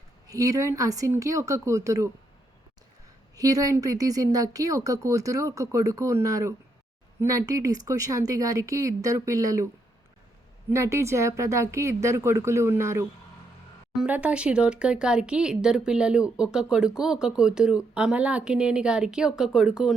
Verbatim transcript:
Heroine అసిన్కి ఒక కూతురు. Heroine ప్రీతి జిందాకి ఒక కూతురు ఒక కొడుకు ఉన్నారు. నటి డిస్కో శాంతి గారికి ఇద్దరు పిల్లలు. నటి జయప్రదకి ఇద్దరు కొడుకులు ఉన్నారు. అమృత శిరోడ్కర్ గారికి ఇద్దరు పిల్లలు, ఒక కొడుకు ఒక కూతురు. అమల అక్కినేని గారికి ఒక కొడుకు.